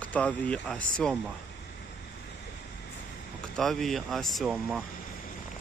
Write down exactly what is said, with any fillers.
Октавії А сім. Октавії А сім.